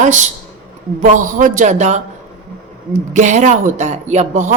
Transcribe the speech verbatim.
अश बहुत ज़्यादा गहरा होता है या बहुत